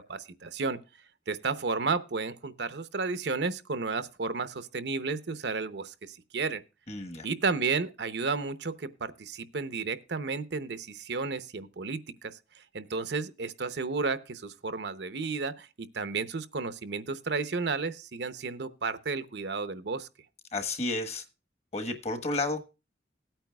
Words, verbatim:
capacitación. De esta forma pueden juntar sus tradiciones con nuevas formas sostenibles de usar el bosque si quieren. Mm, ya. Y también ayuda mucho que participen directamente en decisiones y en políticas. Entonces, esto asegura que sus formas de vida y también sus conocimientos tradicionales sigan siendo parte del cuidado del bosque. Así es. Oye, por otro lado,